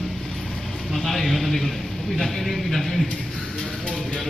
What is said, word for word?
Matanya ya tadi kalau pindah kiri pindah kiri.